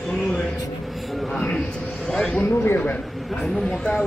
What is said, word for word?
पुन्नू भी है, पुन्नू मोटा